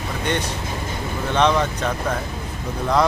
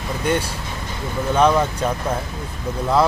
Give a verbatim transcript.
प्रदेश जो बदलाव आज चाहता है उस बदलाव